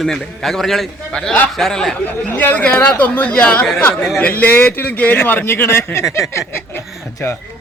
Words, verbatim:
ഇനി അത് കേറാത്തൊന്നുമില്ല, എല്ലാറ്റിലും കേറി മറിഞ്ഞിക്കണേ.